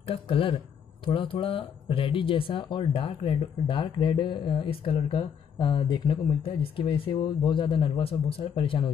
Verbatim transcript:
का कलर थोड़ा थोड़ा रेडी जैसा और डार्क रेड डार्क रेड इस कलर का देखने को मिलता है, जिसकी वजह से वो बहुत ज़्यादा नर्वस और बहुत सारे परेशान हो